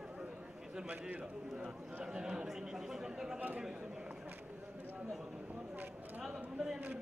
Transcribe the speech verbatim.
sir मंजीरा